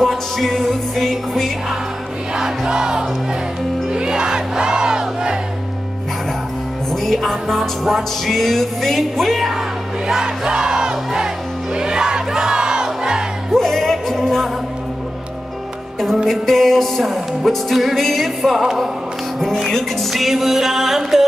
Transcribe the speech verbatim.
What you think we are? We are golden. We are golden. Nada. We are not what you think we are. We are golden. We are golden. Waking up in the midday sun, what's to live for when you can see what I'm doing?